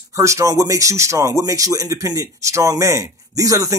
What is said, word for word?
her strong? What makes you strong? What makes you an independent, strong man? These are the things